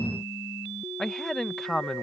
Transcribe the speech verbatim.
I had in common